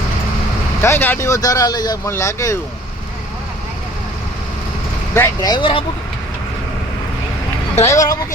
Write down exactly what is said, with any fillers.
કાંઈ ગાડી વધારે હાલે જાય મને લાગે એવું. ડ્રાઈવર આપું ડ્રાઈવર આપું